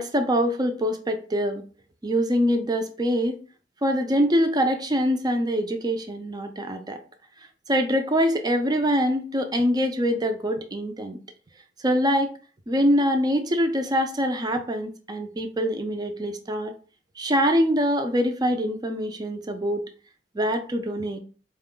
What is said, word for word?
That's the powerful perspective, using it the space for the gentle corrections and the education, not the attack. So it requires everyone to engage with the good intent. So like when a natural disaster happens and people immediately start sharing the verified informations about where to donate.